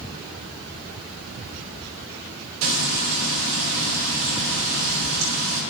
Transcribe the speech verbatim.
(no speech)